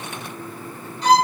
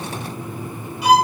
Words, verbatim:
(no speech)